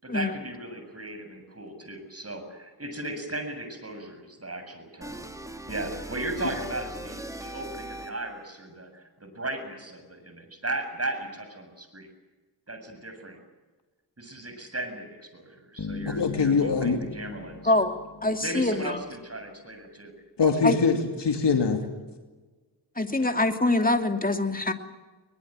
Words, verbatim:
but that can be really creative and cool too. So it's an extended exposure is the actual term. Yeah, what you're talking about is the, the opening of the iris or the, the brightness of the image. That, that you touch on the screen. That's a different, this is extended exposure. So you're, okay, you're you, opening um, the camera lens. Oh, I Maybe see it now. Maybe someone else can try to explain it too. Oh, she's, I, she's here now. I think iPhone eleven doesn't have